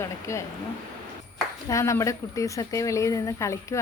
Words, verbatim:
തുടയ്ക്കുമായിരുന്നു. ആ നമ്മുടെ കുട്ടീസൊക്കെ വെളിയിൽ നിന്ന് കളിക്കുക.